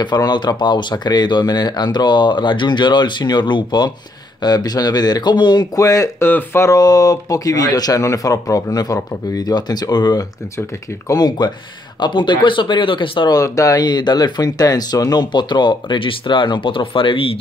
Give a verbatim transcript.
Farò un'altra pausa, credo, e me ne andrò, raggiungerò il signor Lupo. Eh, bisogna vedere. Comunque eh, farò pochi video, cioè non ne farò proprio, non ne farò proprio video. Attenzione, oh, attenzione che kill. Comunque, appunto, in questo periodo che starò dall'elfo intenso non potrò registrare, non potrò fare video.